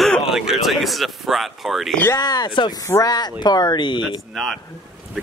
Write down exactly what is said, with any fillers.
Oh, like, really? It's like this is a frat party. Yeah, it's, it's like, a frat really, party. That's not